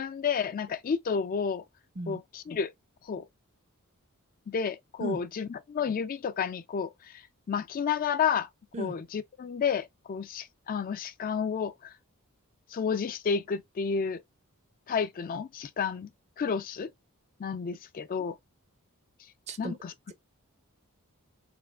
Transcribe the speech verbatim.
んで、なんか糸をこう切る方で、こう自分の指とかにこう巻きながら、こう自分でこうしあの歯間を掃除していくっていうタイプの歯間クロスなんですけど、ちょっとなんか